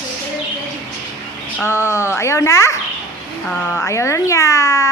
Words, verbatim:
Oh, ayaw na? Oh, ayaw na niya.